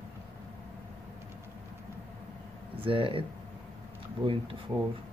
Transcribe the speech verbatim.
زائد بوينت فور